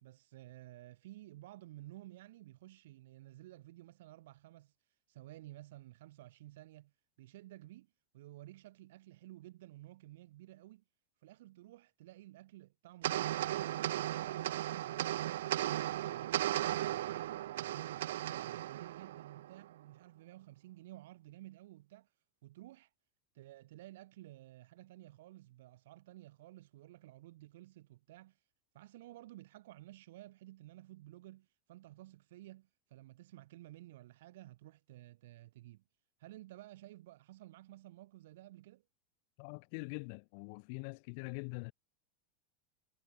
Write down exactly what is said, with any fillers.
بس آه، في بعض منهم يعني بيخش ين- ينزل لك فيديو مثلا اربع خمس ثواني، مثلا خمسة وعشرين ثانيه، بيشدك بيه ويوريك شكل الاكل حلو جدا وان هو كميه كبيره قوي. في الاخر تروح تلاقي الاكل طعمه جميل جدا وبتاع ومش عارف ب مية وخمسين جنيه وعرض جامد قوي وبتاع، وتروح ت- تلاقي الاكل حاجه تانية خالص باسعار تانية خالص، ويقول لك العروض دي خلصت وبتاع. فحاسس ان هو برضه بيضحكوا على الناس شويه بحته ان انا فود بلوجر، فانت هتثق فيا، فلما تسمع كلمه مني ولا حاجه هتروح ت- ت- تجيب. هل انت بقى شايف بقى حصل معاك مثلا موقف زي ده قبل كده؟ اه، كتير جدا، وفي ناس كتيره جدا